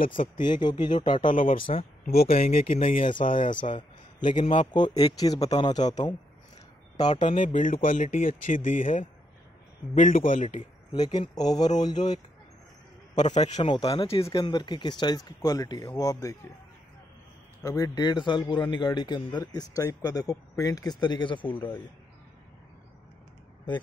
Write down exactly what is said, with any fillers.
लग सकती है, क्योंकि जो टाटा लवर्स हैं वो कहेंगे कि नहीं ऐसा है ऐसा है, लेकिन मैं आपको एक चीज़ बताना चाहता हूँ, टाटा ने बिल्ड क्वालिटी अच्छी दी है, बिल्ड क्वालिटी, लेकिन ओवरऑल जो एक परफेक्शन होता है ना चीज़ के अंदर की किस साइज़ की क्वालिटी है वो आप देखिए। अभी डेढ़ साल पुरानी गाड़ी के अंदर इस टाइप का देखो पेंट किस तरीके से फूल रहा है, ये